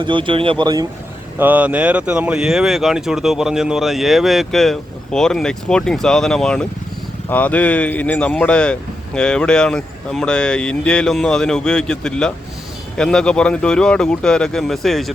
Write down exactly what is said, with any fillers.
ചോദിച്ചു കഴിഞ്ഞാൽ പറയും നേരത്തെ നമ്മൾ ഏവയെ കാണിച്ചു കൊടുത്തു പറഞ്ഞെന്ന് പറഞ്ഞാൽ ഏവയൊക്കെ ഫോറിൻ എക്സ്പോർട്ടിങ് സാധനമാണ്. അത് ഇനി നമ്മുടെ എവിടെയാണ് നമ്മുടെ ഇന്ത്യയിലൊന്നും അതിനെ ഉപയോഗിക്കത്തില്ല എന്നൊക്കെ പറഞ്ഞിട്ട് ഒരുപാട് കൂട്ടുകാരൊക്കെ മെസ്സേജ് അയച്ചിട്ടുണ്ട്.